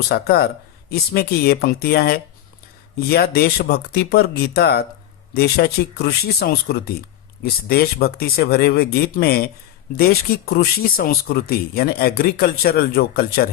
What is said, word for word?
साकार इसमें की ये पंक्तियां हैं। या देशभक्तीपर गीतात देशाची कृषि संस्कृति, इस देशभक्ति से भरे हुए गीत में देश की कृषि संस्कृति यानी एग्रीकल्चरल जो कल्चर